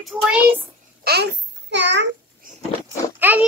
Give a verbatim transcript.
toys and some